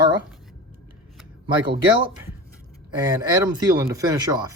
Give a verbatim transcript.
Michael Gallup, and Adam Thielen to finish off.